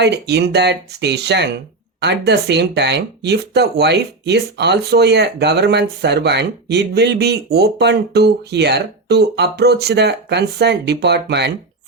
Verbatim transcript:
in that station. At the same time, if the wife is also a government servant, it will be open to her to approach the concerned department